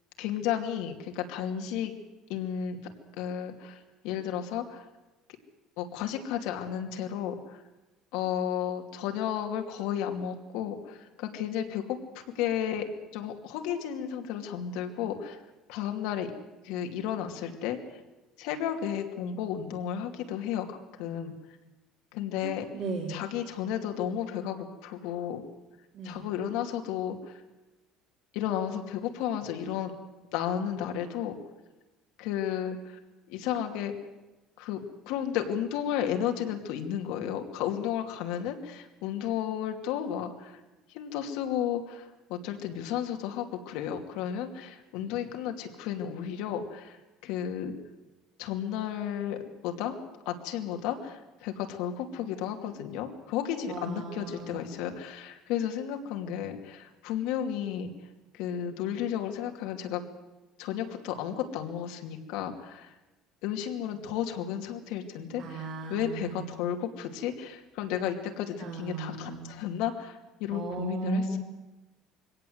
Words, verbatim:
굉장히 그러니까 단식인 다 그 예를 들어서 그 뭐 과식하지 않은 채로 어 저녁을 거의 안 먹고 그러니까 굉장히 배고프게 좀 허기진 상태로 잠들고 다음날에 그 일어났을 때 새벽에 공복 운동을 하기도 해요 가끔. 근데 네. 자기 전에도 너무 배가 고프고 자고 네. 일어나서도 일어나서 배고파하면서 일어나는 날에도 그 이상하게 그 그런데 운동할 에너지는 또 있는 거예요. 가 운동을 가면은 운동을 또 막 힘도 쓰고 어쩔 땐 유산소도 하고 그래요. 그러면 운동이 끝난 직후에는 오히려 그 전날보다 아침보다 배가 덜 고프기도 하거든요. 그 허기짐이 안 느껴질 때가 아. 있어요. 그래서 생각한 게 분명히 그 논리적으로 생각하면 제가 저녁부터 아무것도 안 먹었으니까 음식물은 더 적은 상태일 텐데 '왜 배가 아. 덜 고프지? 그럼 내가 이때까지 느낀 게 다 아. 가짜였나?' 이런 고민을 했어요. 어.